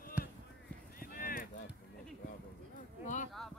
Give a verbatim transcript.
Bravo.